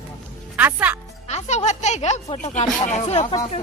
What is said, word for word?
असा असं होतंय ग फोटो काढताना.